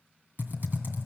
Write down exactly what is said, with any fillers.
(no speech)